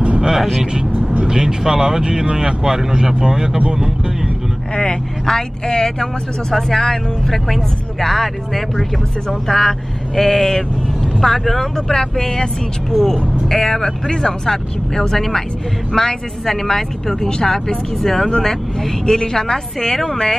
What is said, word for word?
É, a gente, a gente falava de ir em aquário no Japão e acabou nunca indo, né? É, aí é, tem algumas pessoas que falam assim, ah, não frequente esses lugares, né? Porque vocês vão estar tá, é, pagando pra ver, assim, tipo, é a prisão, sabe? Que é os animais. Mas esses animais, que pelo que a gente tava pesquisando, né? Eles já nasceram, né?